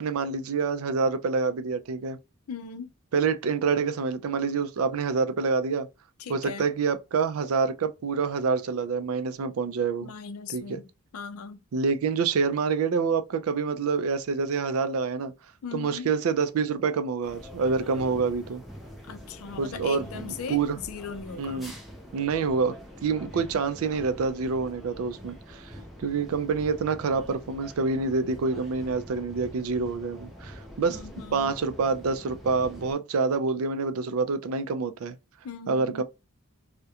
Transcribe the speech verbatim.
आपने मान लीजिए आज हजार रुपये लगा भी दिया, ठीक है। हम्म। पहले इंट्राडे का समझ लेते हैं। मान लीजिए उस आपने हजार रुपये लगा दिया, हो ठीक है। सकता है कि आपका हजार का पूरा हजार चला जाए, माइनस में पहुंच जाए वो। माइनस ठीक में। है। हाँ हाँ। लेकिन जो शेयर मार्केट है वो आपका कभी मतलब ऐसे जैसे हजार लगाए ना, तो हम्म। मुश्किल से दस बीस रुपए कम होगा आज, अगर कम होगा भी तो। अच्छा, उस मतलब और एकदम से पूरा जीरो नहीं होगा। हम्म नहीं होगा कि कोई चांस ही नहीं रहता जीरो होने का तो उसमें, क्योंकि कंपनी इतना खराब परफॉर्मेंस कभी नहीं देती, कोई कंपनी ने आज तक नहीं दिया कि जीरो हो गया वो। बस हम्म हम्म पाँच रुपया, दस रुपया बहुत ज्यादा बोल दिया मैंने, दस रुपया तो इतना ही कम होता है। हम्म अगर हम्म। कब